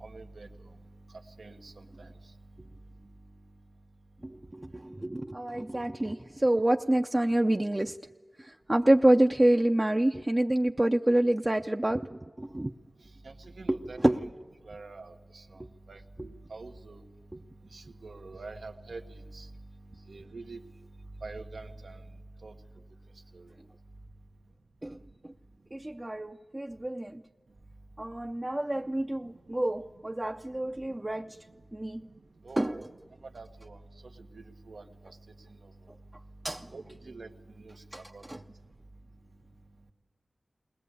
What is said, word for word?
hummingbird or caffeine sometimes. Oh, exactly. So, what's next on your reading list? After Project Hail Mary, anything you're particularly excited about? I'm thinking of tackling Clara of the Sun by Kaozo Ishiguro. I have heard it's a really poignant and thought-provoking story. Ishigaru, he is brilliant. Uh, Never Let Me to Go was absolutely wretched me. Oh, I remember that one. Such a beautiful and devastating novel. What did you like most about it?